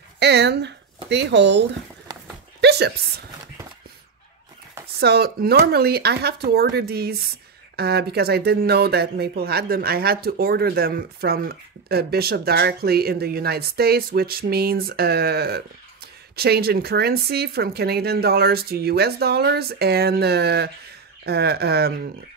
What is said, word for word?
and they hold bishops. So normally I have to order these uh, because I didn't know that Maple had them. I had to order them from a bishop directly in the United States, which means uh, change in currency from Canadian dollars to U S dollars, and uh, uh, um,